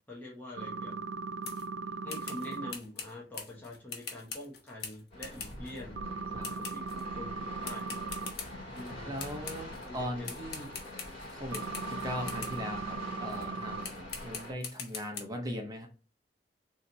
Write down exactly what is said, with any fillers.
เขาเรียกว่าอะไรเนี่ยให้คำแนะนำต่อประชาชนในการป้องกันและหลีกเลี่ยงที่คนได้แล้วตอนที่โควิดสิบเก้าครั้งที่แล้วครับเอ่อทางได้ทำงานหรือว่าเรียนไหมครับ